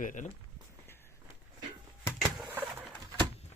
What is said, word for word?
verelim.